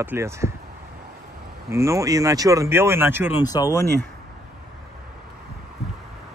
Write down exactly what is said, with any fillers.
лет. Ну и на черно-белый, на черном салоне